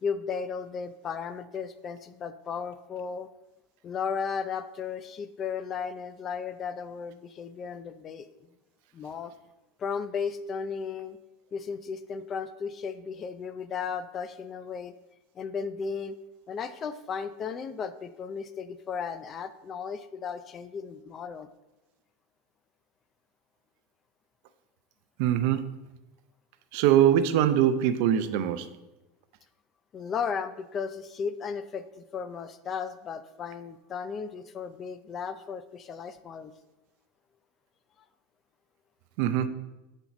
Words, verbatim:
You update all the parameters, expensive but powerful. LoRa adapters, cheaper, Linux, layer data over behavior and the ba- most. Prompt-based tuning, using system prompts to check behavior without touching a weight. Embedding, an actual fine-tuning, but people mistake it for an add knowledge without changing model. Mm-hmm. So, which one do people use the most? LoRa because it's cheap and effective for most tasks, but fine-tuning is for big labs for specialized models. Mm-hmm.